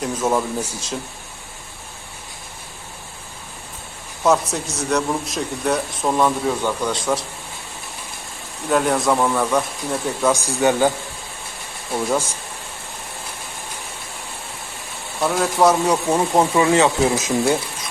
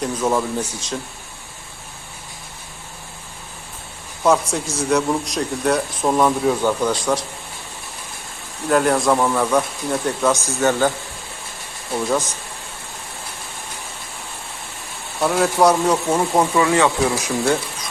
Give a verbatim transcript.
temiz olabilmesi için. Part sekizi de bunu bu şekilde sonlandırıyoruz arkadaşlar. İlerleyen zamanlarda yine tekrar sizlerle olacağız. Hararet var mı yok mu onun kontrolünü yapıyorum şimdi.